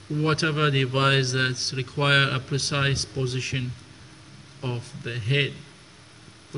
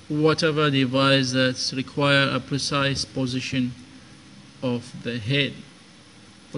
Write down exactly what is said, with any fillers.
whatever device that require a precise position of the head.